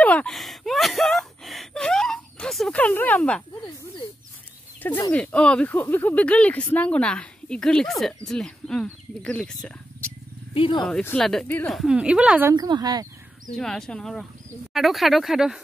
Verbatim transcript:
थास' खानो रोङा होमबा जों बे अ बेखौ बेखौ बे गोरलैखौसो नांगौ ना इ गोरलैखौसो दिले बे गोरलैखौसो बेखौ लादो बेबो लाजागोन खोमाहाय बिमा सोनांगौ र' खाद' खाद' खाद'